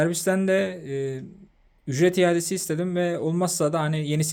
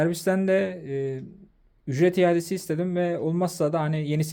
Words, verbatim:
Servisten de e, ücret iadesi istedim ve olmazsa da hani yenisi